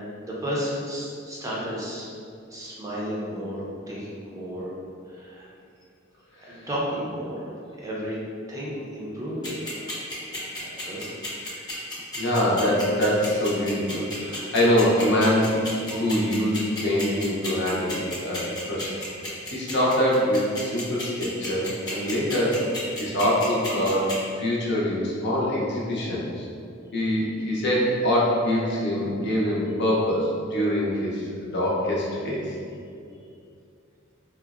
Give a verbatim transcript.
And the persons started s- smiling more, taking more, and talking more. Everything improved, Faisal. Yeah, that that's so beautiful. I know a man who used painting to handle uh, depression. He started with simple sketches, and later his art book got featured in small exhibitions. He he said art gives him gave him purpose during his darkest days.